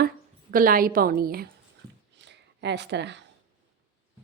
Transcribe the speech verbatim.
ਗਲਾਈ ਪਾਉਣੀ ਹੈ ਇਸ ਤਰ੍ਹਾਂ।